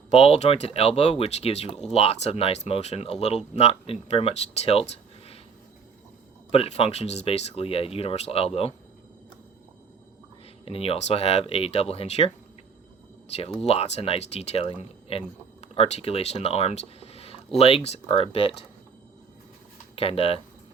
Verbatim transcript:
ball jointed elbow, which gives you lots of nice motion, a little, not very much tilt, but it functions as basically a universal elbow. And then you also have a double hinge here, so you have lots of nice detailing and articulation in the arms. Legs are a bit kind of